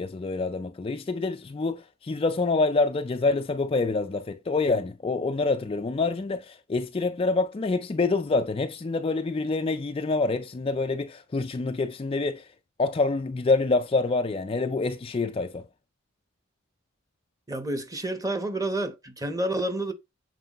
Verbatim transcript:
piyasada öyle adam akıllı. İşte bir de bu Hidra son olaylarda Ceza ile Sagopa'ya biraz laf etti. O yani. O, onları hatırlıyorum. Onun haricinde eski raplere baktığında hepsi battle zaten. Hepsinde böyle bir birilerine giydirme var. Hepsinde böyle bir hırçınlık, hepsinde bir atarlı giderli laflar var yani. Hele bu Eskişehir tayfa. Ya bu Eskişehir tayfa biraz evet kendi aralarında da